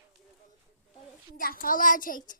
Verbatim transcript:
Evet, şimdi havalar çekti.